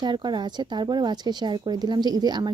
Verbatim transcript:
share করা আছে, তারপরেও আজকে শেয়ার করে দিলাম যে ঈদে আমার